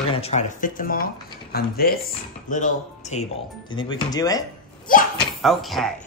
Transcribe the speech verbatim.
We're gonna try to fit them all on this little table. Do you think we can do it? Yes! Okay.